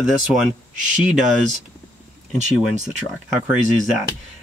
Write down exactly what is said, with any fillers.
This one, she does, and she wins the truck. How crazy is that?